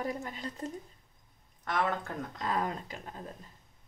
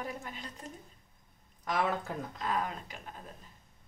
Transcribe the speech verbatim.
മലയാളത്തിൽ ആവണക്കണ്ണ ആവണക്കണ്ണ അതന്നെ.